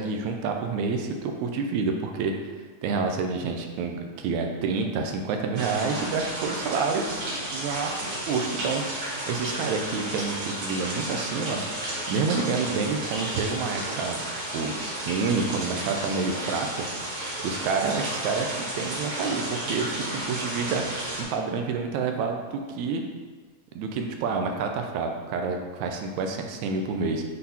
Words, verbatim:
de juntar por mês o teu custo de vida, porque tem relação de gente com, que ganha trinta, cinquenta mil reais e gasta todo o salário já custo. Então, esses caras que têm um custo de vida muito acima, mesmo ganhando bem, quando chega uma época ruim, quando o mercado está meio fraco, os caras, os caras têm que cair, porque o custo de vida, um padrão de vida muito elevado do que, do que tipo, ah, o mercado está fraco, o cara faz cinquenta, cem mil por mês.